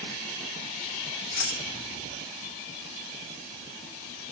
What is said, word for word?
(no speech)